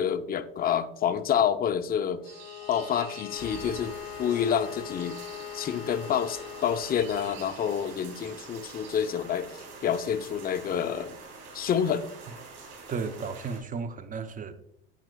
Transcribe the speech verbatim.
比较啊狂躁或者是爆发脾气，就是故意让自己青根爆爆现啊，然后眼睛突出这种来表现出那个凶狠。对，表现凶狠，但是